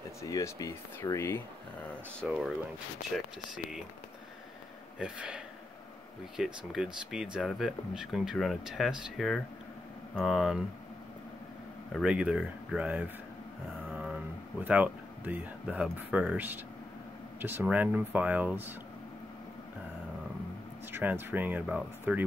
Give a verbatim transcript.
It's a U S B three, uh, so we're going to check to see if we get some good speeds out of it. I'm just going to run a test here on a regular drive um, without the, the hub first. Just some random files. Um, it's transferring at about thirty